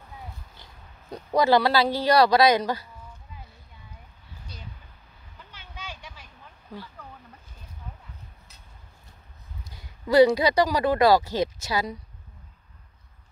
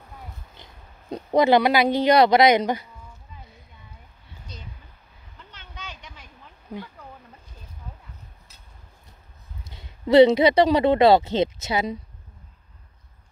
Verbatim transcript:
อ้วนเรามันนั่งยิ่งย่อบ่ได้เห็นปะเวืองเธอต้องมาดูดอกเห็ดฉัน